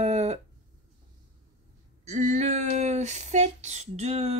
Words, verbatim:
Euh, le fait de